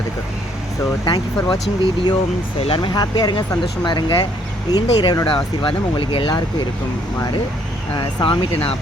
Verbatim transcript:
So thank you for வாட்சிங் video. So எல்லாருமே ஹாப்பியாக இருங்க, சந்தோஷமாக இருங்க. இந்த இறைவனோட ஆசீர்வாதம் உங்களுக்கு எல்லாருக்கும் இருக்குமாறு சாமிகிட்ட நான்